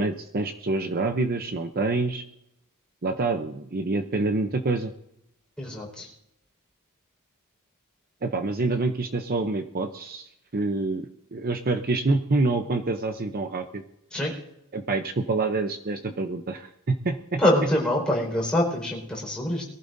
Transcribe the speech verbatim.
Se tens pessoas grávidas, se não tens, lá está, iria depender de muita coisa. Exato. Epá, mas ainda bem que isto é só uma hipótese, que eu espero que isto não, não aconteça assim tão rápido. Sim. Epá, e desculpa lá des- desta pergunta. Pá, não tem mal, pá, é engraçado, temos sempre que pensar sobre isto.